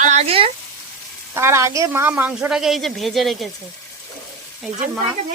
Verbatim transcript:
তার আগে তার আগে মা মাংসটাকে এই যে ভেজে রেখেছে, এই যে মা